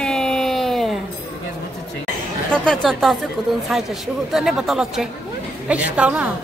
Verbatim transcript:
ta ta ta ta sẽ cố tình sai cho sư phụ tôi nên bắt tao lọt chơi, ấy tao nào.